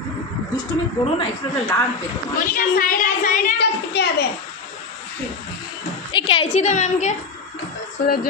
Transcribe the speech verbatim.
দুষ্টুমি করো না, একটু লাগবে মনিকা সাইডে সাইডে পিটে হবে। এই कैची दो मैम के